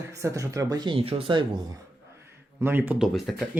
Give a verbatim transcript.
Все те, що треба є, нічого зайвого. Вона мені подобається така